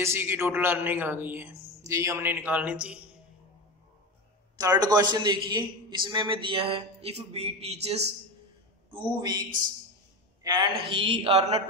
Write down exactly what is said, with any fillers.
AC की total earning आ गई है, यही हमने निकालनी थी। थर्ड क्वेश्चन देखिए, इसमें हमें दिया है if B teaches two weeks and he earn